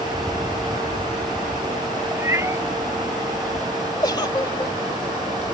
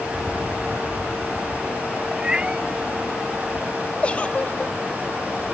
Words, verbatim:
(no speech)